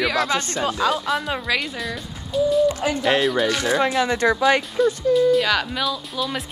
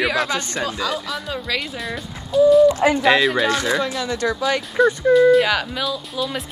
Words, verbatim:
We are about to go out on the Razor. Ooh, and Josh and John are going on the dirt bike. Yeah, Mil, little Miss